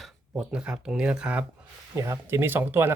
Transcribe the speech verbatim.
ปลดนะครับตรงนี้นะครับเนี่ยครับจะมีสองตัวนะ